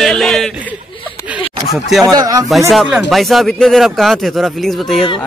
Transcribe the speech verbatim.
सत्य भाई साहब भाई साहब इतने देर आप कहाँ थे, थोड़ा फीलिंग्स बताइए तो।